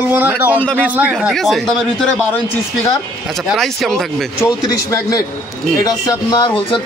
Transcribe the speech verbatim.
কম দামি স্পিকার, ঠিক আছে, কম দামের ভিতরে বারো ইঞ্চি স্পিকার। আচ্ছা, প্রাইস কেমন থাকবে? চৌত্রিশ ম্যাগনেট, এটা হচ্ছে আপনার হোলসেল